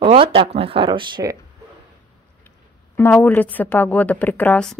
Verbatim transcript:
Вот так, мои хорошие. На улице погода прекрасная.